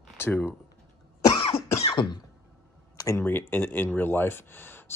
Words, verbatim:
to in, re, in in real life.